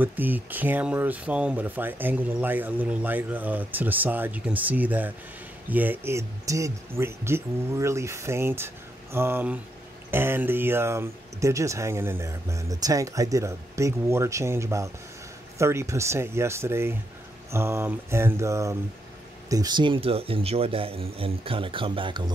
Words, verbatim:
with the camera's phone, but if I angle the light a little light uh, to the side, you can see that, yeah, it did re get really faint. Um, and the um, they're just hanging in there, man. The tank, I did a big water change, about thirty percent yesterday, um, and um, they've seemed to enjoy that and, and kind of come back a little.